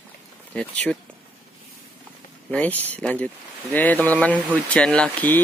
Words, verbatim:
Headshot. Nice, lanjut. Oke teman-teman, hujan lagi.